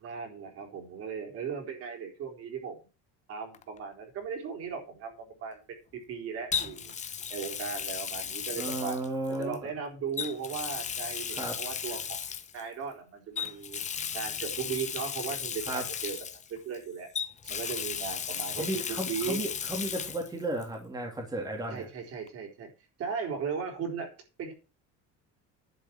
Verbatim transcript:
นั่นแหละครับผมก็เลยเออเป็นไงเด็กช่วงนี้ที่ผมทำประมาณนั้นก็ไม่ได้ช่วงนี้หรอกผมทำมาประมาณเป็นปีๆแล้วอยู่ในวงการอะไรประมาณนี้ก็เลยบอกว่าจะลองแนะนำดูเพราะว่าในเพราะว่าตัวของไกด์ดอนอ่ะมันจะมีงานเกี่ยวกับวีคเนาะเพราะว่ามันเป็นการเจอกับเพื่อนๆอยู่แล้วมันก็จะมีงานประมาณเขามีเขาเขามีเขามีกันทุกอาทิตย์เลยเหรอครับงานคอนเสิร์ตไอดอลใช่ใช่ใช่ใช่ใช่ใช่บอกเลยว่าคุณอ่ะเป็น